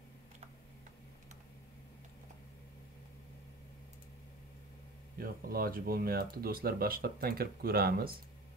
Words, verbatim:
Yo'q, iloji bo'lmayapti. Do'stlar, boshqatdan kirib ko'ramiz.